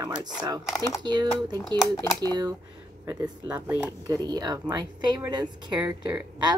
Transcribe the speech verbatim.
much. So thank you, thank you, thank you for this lovely goodie of my favoriteest character ever.